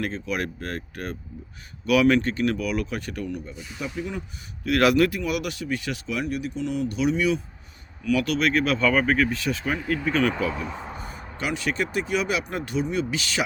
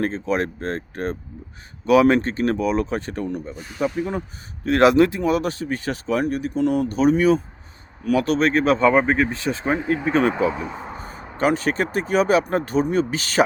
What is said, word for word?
অনেকে করে একটা গভর্নমেন্টকে কিনে বড় লোক হয়, সেটা অন্য ব্যাপার। কিন্তু আপনি কোনো যদি রাজনৈতিক মতাদর্শে বিশ্বাস করেন, যদি কোনো ধর্মীয় মতবেগে বা ভাবাবেগে বিশ্বাস করেন, ইট বিকাম এ প্রবলেম। কারণ সেক্ষেত্রে কী হবে, আপনার ধর্মীয় বিশ্বাস